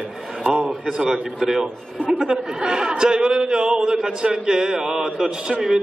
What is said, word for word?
아, 해석하기 힘드네요. 자, 이번에는요, 오늘 같이 함께 어, 또 추첨 이벤트